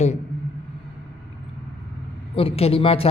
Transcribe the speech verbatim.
ഒരു കലിമ